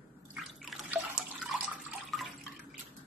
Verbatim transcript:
(no speech)